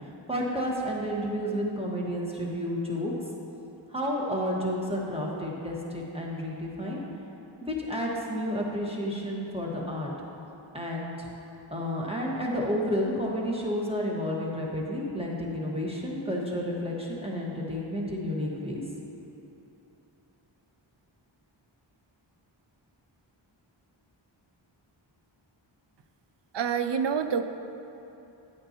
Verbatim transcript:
Podcast and interviews with comedians review jokes, how uh, jokes are crafted, tested, and redefined, which adds new appreciation for the art. And uh, and at the overall, comedy shows are evolving rapidly, blending innovation, cultural reflection, and entertainment in unique ways. Uh, you know, the